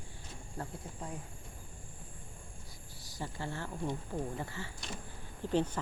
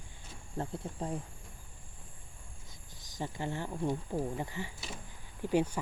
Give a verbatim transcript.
เราก็จะไปสักการะองค์หลวงปู่นะคะที่เป็น